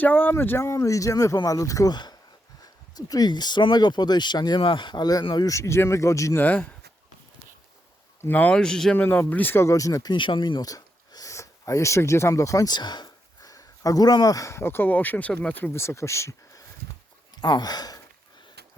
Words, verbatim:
Działamy, działamy, idziemy pomalutku. Tutaj stromego podejścia nie ma, ale no już idziemy godzinę. No już idziemy no blisko godzinę, pięćdziesiąt minut. A jeszcze gdzie tam do końca? A góra ma około osiemset metrów wysokości. O.